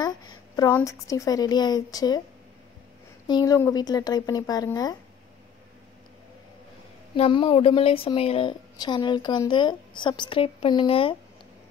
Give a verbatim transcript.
Prawn sixty five ready ஆயிடுச்சு. நீங்களும் உங்கள் வீட்டில் ட்ரை பண்ணி பாருங்கள். நம்ம உடுமலை சமையல் சேனலுக்கு வந்து சப்ஸ்கிரைப் பண்ணுங்கள்,